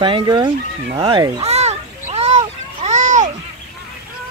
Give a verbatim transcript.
Finger, nice.